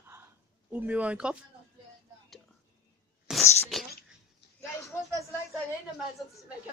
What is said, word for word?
Um mir über den Kopf. Ja, ich muss was langsam hin, weil sonst